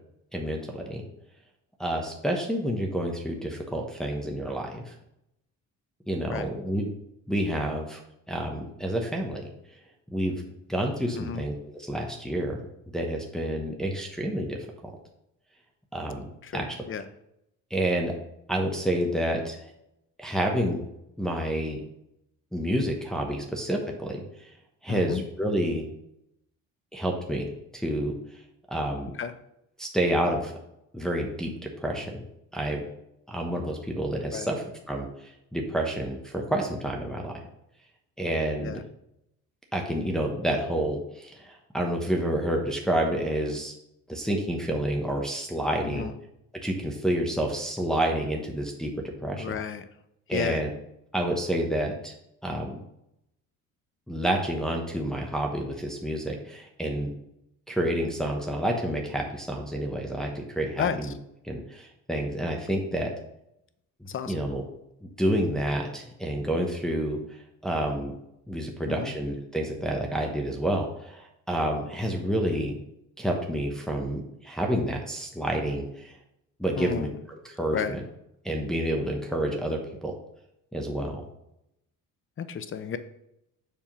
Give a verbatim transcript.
and mentally, uh, especially when you're going through difficult things in your life. You Right. know, we we have, um, as a family, we've gone through some Mhm. things this last year that has been extremely difficult, um, True. Yeah. actually. And I would say that having my music hobby specifically has Mhm. really helped me to, um, Okay. stay out of very deep depression. I I'm one of those people that has Right. suffered from depression for quite some time in my life, and Yeah. I can you know, that whole I don't know if you've ever heard it described as the sinking feeling or sliding, Mhm. but you can feel yourself sliding into this deeper depression, Right. Yeah. and I would say that, um latching onto my hobby with this music and creating songs, and I like to make happy songs anyways. I like to create happy music Nice. and things, and I think that, That's you awesome. know, doing that and going through, um, music Mhm. production, things like that, like I did as well, um, has really kept me from having that sliding, but given me Mm. more Right. encouragement and being able to encourage other people as well. Interesting.